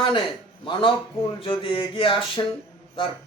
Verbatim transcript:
মানে মানব কুল যদি এগিয়ে আসেন, তার